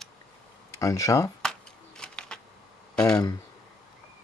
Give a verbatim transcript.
ein Schaf. Ähm,